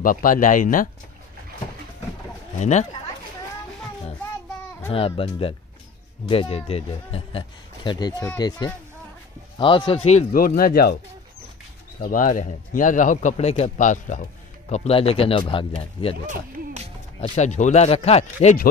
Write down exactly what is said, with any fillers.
बापा लाए ना, है ना? हाँ, हाँ बंदर दे दे दे दे छोटे छोटे से। आओ सुशील, दूर न जाओ, सब आ रहे हैं। यहाँ रहो, कपड़े के पास रहो, कपड़ा लेके न भाग जाए। ये देखा, अच्छा झोला रखा है, ये